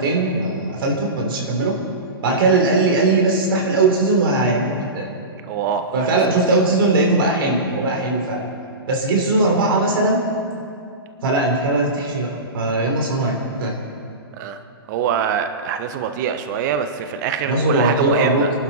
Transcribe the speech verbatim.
بعدين لمّا قفلته ما رضيتش أكمّله، بعد كده اللي قال لي قال لي: "بس استحمل أول season وهيعجبك قدّام." هو آه. ففعلًا شُفت أول season لقيته بقى حلو، هو بقى حلو فعلًا، بس جيت season أربعة مثلًا فلأ الحكاية بدأت تحشي بقى، فيالّا صنايعي. آه، هو أحداثه بطيئة شوية، بس في الآخر أحداثه كل حاجة بطيئة مهمة. موت.